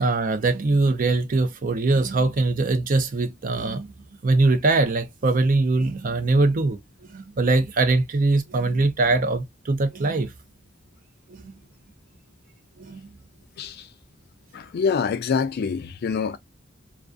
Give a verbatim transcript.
uh, that you reality of four years, how can you ju- adjust with uh, when you retire? Like probably you'll uh, never do, or like identity is permanently tied up to that life. Yeah, exactly. You know,